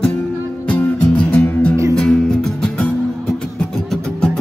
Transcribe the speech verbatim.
(no speech)